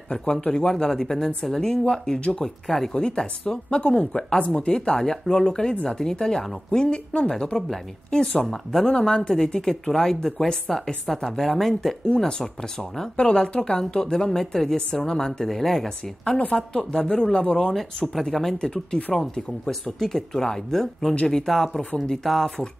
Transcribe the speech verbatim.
Per quanto riguarda la dipendenza della lingua, il gioco è carico di testo, ma comunque Asmodee Italia lo ha localizzato in italiano, quindi non vedo problemi. Insomma, da non amante dei Ticket to Ride questa è stata veramente una sorpresona, però d'altro canto devo ammettere di essere un amante dei Legacy. Hanno fatto davvero un lavorone su praticamente tutti i fronti con questo Ticket to Ride, longevità, profondità, fortuna,